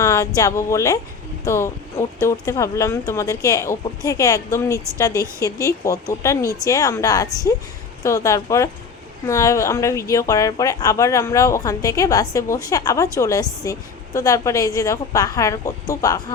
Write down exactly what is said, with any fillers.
যাব বলে। তো উঠতে উঠতে ভাবলাম তোমাদেরকে ওপর থেকে একদম নিচটা দেখিয়ে দিই কতটা নিচে আমরা আছি। তো তারপর আমরা ভিডিও করার পরে আবার আমরা ওখান থেকে বাসে বসে আবার চলে এসেছি। তো তারপরে এই যে দেখো পাহাড়, কত পাহাড়